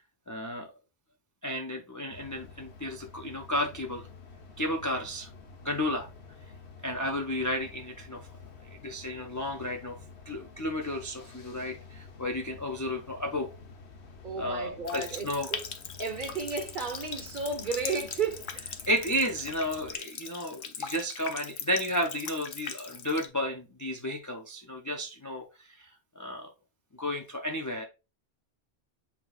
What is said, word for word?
uh, and it, and, and and there's a you know car cable, cable cars, gondola, and I will be riding in it. You know, this you know long ride, you know, kil- kilometers of you know ride where you can observe you know above Oh my uh, the God. It's, snow. it's everything is sounding so great. It is, you know, you know, you just come and then you have the, you know, these uh, dirt by these vehicles, you know, just you know, uh, going through anywhere.